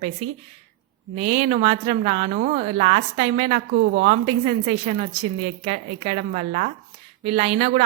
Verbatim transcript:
చెప్పేసి నేను మాత్రం రాను. లాస్ట్ టైమే నాకు వామిటింగ్ సెన్సేషన్ వచ్చింది ఎక్క ఎక్కడం వల్ల. వీళ్ళు అయినా కూడా